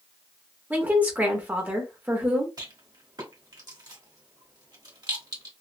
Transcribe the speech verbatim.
Lincoln's grandfather, for whom